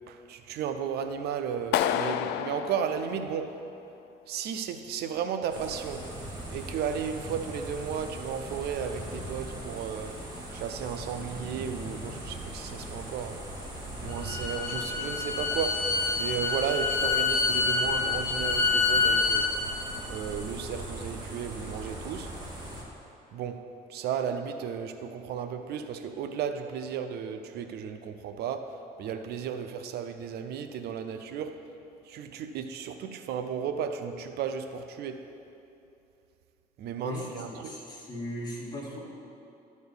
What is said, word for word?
tu tues un pauvre animal, euh, mais, mais encore à la limite, bon, si c'est vraiment ta passion et que aller une fois tous les deux mois, tu vas en forêt avec tes potes pour euh, chasser un sanglier ou bon, je sais plus si ça se fait encore, ou un cerf, je, je ne sais pas quoi, mais euh, voilà, et tu t'organises tous les deux mois un grand dîner avec tes potes avec euh, euh, le cerf que vous avez tué, vous le mangez tous. Bon, ça à la limite, euh, je peux comprendre un peu plus parce qu'au-delà du plaisir de tuer que je ne comprends pas, il y a le plaisir de faire ça avec des amis, tu es dans la nature, tu, tu, et tu, surtout tu fais un bon repas, tu ne tues pas juste pour tuer. Mais maintenant, il y a un truc. Je suis pas sûr.